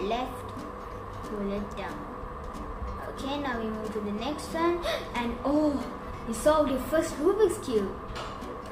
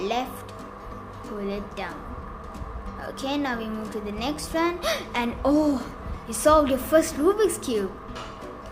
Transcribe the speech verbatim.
left, pull it down. Okay, now we move to the next one, and oh, you solved your first Rubik's Cube.